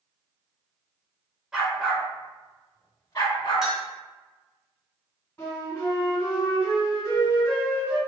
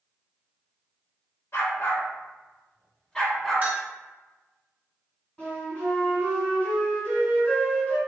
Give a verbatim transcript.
(no speech)